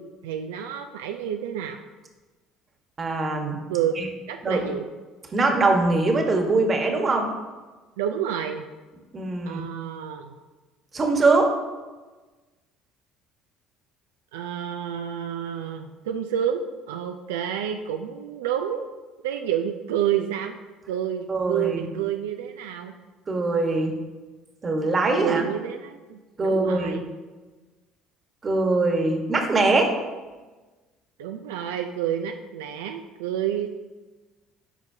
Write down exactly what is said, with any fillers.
thì nó phải như thế nào? À, Vừa rất là gì? Nó đồng nghĩa với từ vui vẻ đúng không? Đúng rồi. uhm. à... Sung sướng. à... Sung sướng, ok, cũng đúng. Ví dụ cười sao? Cười, cười, cười, cười như thế nào? Cười từ lấy hả? Cười, cười nắc nẻ. Đúng rồi, cười nắc nẻ, cười